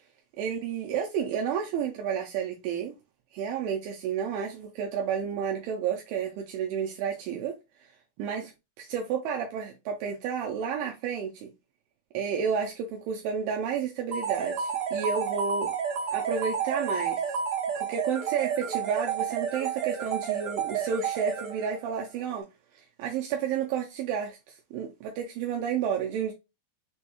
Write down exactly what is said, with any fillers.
Ele, assim, eu não acho ruim trabalhar C L T, realmente, assim, não acho, porque eu trabalho numa área que eu gosto, que é rotina administrativa, mas se eu for parar pra, pra pensar, lá na frente, é, eu acho que o concurso vai me dar mais estabilidade e eu vou aproveitar mais. Porque quando você é efetivado, você não tem essa questão de o, o seu chefe virar e falar assim, ó, a gente tá fazendo corte de gastos, vai ter que te mandar embora. De um